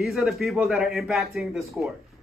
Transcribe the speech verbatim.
These are the people that are impacting the score.